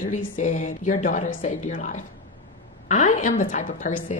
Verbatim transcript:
literally said, your daughter saved your life. I am the type of person